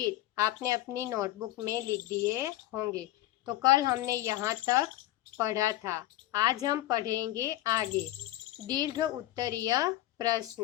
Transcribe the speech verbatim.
आपने अपनी नोटबुक में लिख दिए होंगे। तो कल हमने यहाँ तक पढ़ा था। आज हम पढ़ेंगे आगे दीर्घ उत्तरीय प्रश्न।